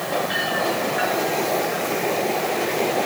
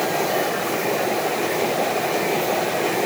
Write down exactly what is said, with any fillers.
(no speech)